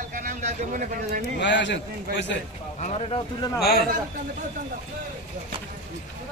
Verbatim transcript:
ভাই আসেন, হয়েছে আমার এটাও তুলে না।